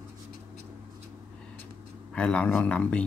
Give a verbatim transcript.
Hay là nó nằm bên